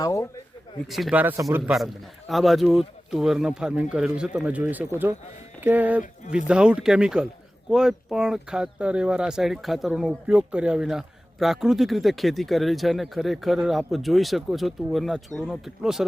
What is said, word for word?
આવો વિકસિત ભારત સમૃદ્ધ ભારત બનાવો. આ બાજુ તુવેરનું ફાર્મિંગ કરેલું છે, તમે જોઈ શકો છો કે વિધાઉટ કેમિકલ કોઈ પણ ખાતર એવા રાસાયણિક ખાતરોનો ઉપયોગ કર્યા વિના પ્રાકૃતિક રીતે ખેતી કરેલી છે અને ખરેખર આપ જોઈ શકો છો તુવેરના છોડનો કેટલો સરસ